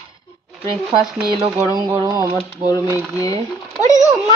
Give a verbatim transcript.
Breakfast নিয়ে এলো গরম গরম আমার বড় মেয়ে গিয়ে।